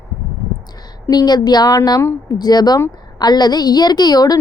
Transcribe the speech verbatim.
நீங்கள் தியானம், ஜெபம் அல்லது இயற்கையோடு